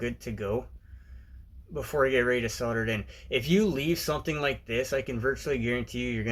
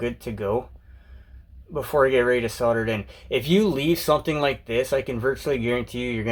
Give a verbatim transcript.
good to go before I get ready to solder it in. If you leave something like this, I can virtually guarantee you you're going